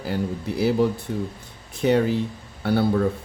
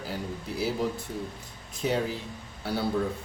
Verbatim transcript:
and would be able to carry a number of